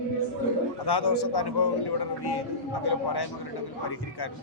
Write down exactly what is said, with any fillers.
അതാത് ദിവസത്തെ അനുഭവങ്ങൾ ഇവിടെ റിവ്യൂ ചെയ്ത് എന്തെങ്കിലും പോരായ്മകളുണ്ടെങ്കിൽ പരിഹരിക്കാനും